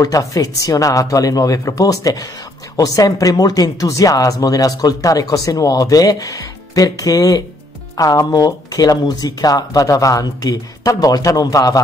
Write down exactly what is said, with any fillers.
molto affezionato alle nuove proposte, ho sempre molto entusiasmo nell'ascoltare cose nuove perché amo che la musica vada avanti, talvolta non va avanti.